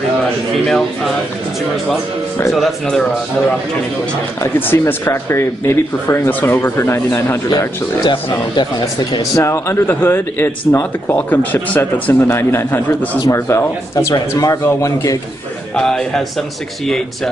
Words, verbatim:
Uh, the female uh, consumer as well. Right. So that's another uh, another opportunity for us here. I could see Miss Crackberry maybe preferring this one over her ninety-nine hundred, yeah, actually. Definitely, definitely, that's the case. Now, under the hood, it's not the Qualcomm chipset that's in the ninety-nine hundred. This is Marvell. That's right. It's a Marvell one gig. Uh, it has seven sixty-eight. Uh,